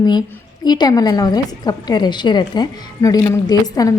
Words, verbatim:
ಈ ಟೈಮಲ್ಲೆಲ್ಲ ಹೋದರೆ ಸಿಕ್ಕಾಪಟ್ಟೆ ರಶ್ ಇರುತ್ತೆ ನೋಡಿ. ನಮಗೆ ದೇವಸ್ಥಾನದ